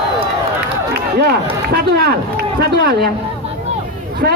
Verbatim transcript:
Ya, satu hal, satu hal ya.